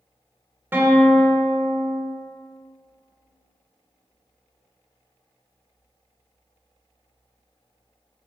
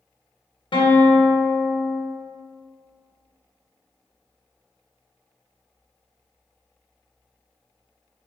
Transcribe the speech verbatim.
(no speech)